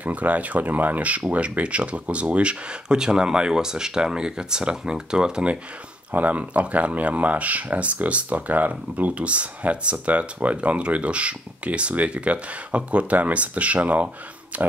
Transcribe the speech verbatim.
rá egy hagyományos u es bé csatlakozó is, hogyha nem iOS-es termékeket szeretnénk tölteni, hanem akármilyen más eszközt, akár Bluetooth headsetet, vagy androidos készülékeket, akkor természetesen a